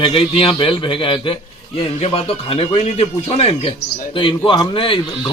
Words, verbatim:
गई थी यहाँ बैल बह गए थे, ये इनके पास तो खाने को ही नहीं थे, पूछो ना इनके। तो इनको हमने